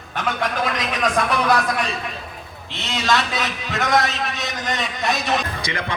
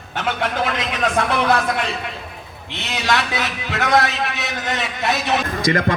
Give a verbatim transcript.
നമ്മൾ കണ്ടുകൊണ്ടിരിക്കുന്ന സംഭവവികാസങ്ങൾ ഈ നാട്ടിൽ പിണറായി വിജയനെതിരെ കൈ ചില